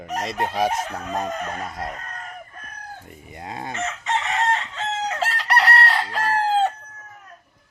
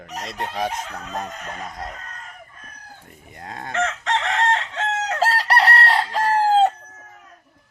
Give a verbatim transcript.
Tornado Huts ng Mount Banahaw. Ayan. Ayan.